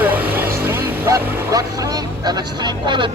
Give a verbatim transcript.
Extreme, not luxury and extreme quality.